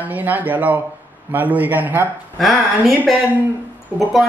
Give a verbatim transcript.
อันนี้นะเดี๋ยวเรามาลุยกันครับอ่าอันนี้เป็นอุปกรณ์